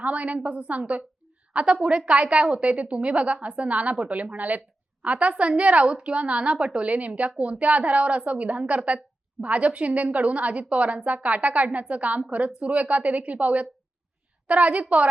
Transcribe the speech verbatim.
सहा महिन्यांपासून सांगतोय. आता पुढे काय काय होतंय ते तुम्ही बघा, असं नाना पटोले म्हणालेत. आता संजय राऊत किंवा नाना पटोले नेमक्या कोणत्या आधारावर असं विधान करतात? भाजप शिंदेकडून अजित पवारांचा काटा काढण्याचं काम खरंच सुरू आहे का ते देखील पाहूयात. तर अजित पवार